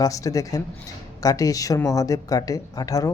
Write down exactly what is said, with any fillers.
লাস্টে দেখেন কাটে ঈশ্বর মহাদেব কাটে আঠারো